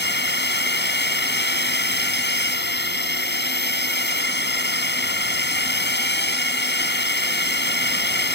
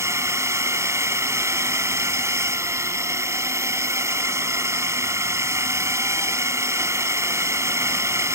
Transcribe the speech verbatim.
(no speech)